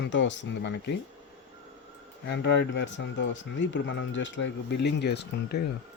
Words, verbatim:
తో వస్తుంది మనకి, ఆండ్రాయిడ్ వెర్షన్తో వస్తుంది. ఇప్పుడు మనం జస్ట్ లైక్ బిల్లింగ్ చేసుకుంటే